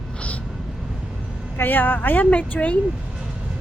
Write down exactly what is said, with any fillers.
Kaya, ayan, may train.